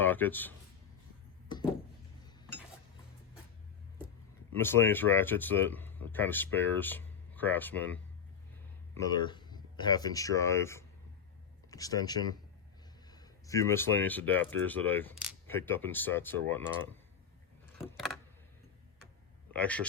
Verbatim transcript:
sockets, miscellaneous ratchets that are kind of spares, Craftsman, another half inch drive extension, a few miscellaneous adapters that I picked up in sets or whatnot, extra